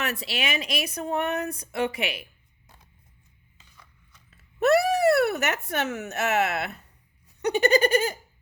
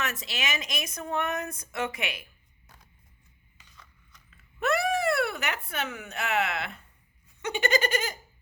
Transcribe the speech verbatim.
Wands and Ace of Wands. Okay. Woo! That's some, uh...